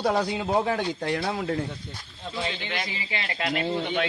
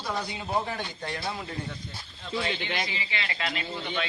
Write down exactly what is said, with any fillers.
ਵਾਲਾ ਸੀਨ ਬਹੁਤ ਘੈਂਟ ਕੀਤਾ ਹੈ ਨਾ ਮੁੰਡੇ ਨੇ।